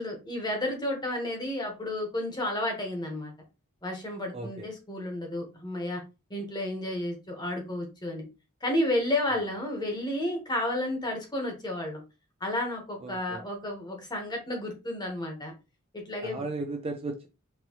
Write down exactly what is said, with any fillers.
అసలు ఈ వెదర్ చూడటం అనేది అప్పుడు కొంచెం అలవాటయిందనమాట. వర్షం ఓకే. పడుతుంటే స్కూలుండదు. హమ్మయ్య! ఇంట్లో ఎంజాయ్ జేయొచ్చు, ఆడుకోవచ్చు అని. కానీ వెళ్ళేవాళ్ళం. వెళ్ళి కావాలని తడుచుకొనొచ్చేవాళ్ళం. అలా నాకొక ఓకే. ఒక ఒక సంఘటన గుర్తుందనమాట. ఇట్లాగే కావాలని ఎందుకు తడిసొచ్చు